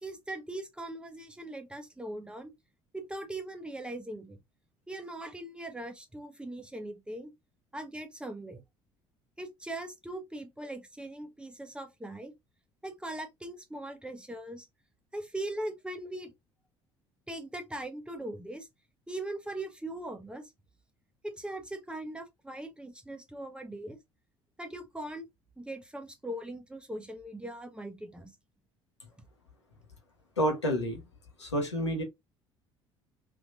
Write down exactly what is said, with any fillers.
is that these conversations let us slow down without even realizing it. We are not in a rush to finish anything or get somewhere. It's just two people exchanging pieces of life, like collecting small treasures. I feel like when we take the time to do this, even for a few hours, it adds a kind of quiet richness to our days that you can't get from scrolling through social media or multitasking. Totally. Social media